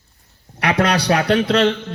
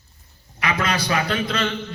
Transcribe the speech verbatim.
આપણા સ્વાતંત્ર્ય